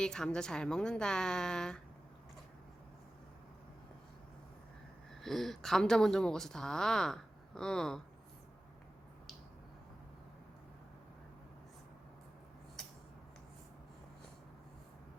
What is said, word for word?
감자 잘 먹는다. 감자 먼저 먹어서 다. 어.